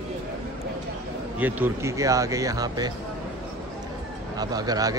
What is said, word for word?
ये तुर्की के आगे यहाँ पे अब अगर आगे